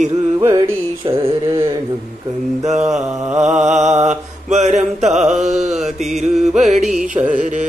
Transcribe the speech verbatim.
திருவடி சரணம் கந்தா வரம் தா திருவடி சரணம்